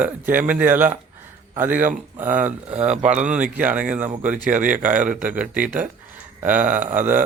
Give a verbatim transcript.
ചേമ്പിൻ്റെ ഇല അധികം പടർന്ന് നിൽക്കുകയാണെങ്കിൽ നമുക്കൊരു ചെറിയ കയറിട്ട് കെട്ടിയിട്ട് അത്